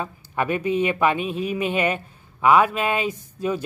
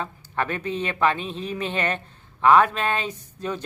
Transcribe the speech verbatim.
अभी भी ये पानी ही में है। आज मैं इस जो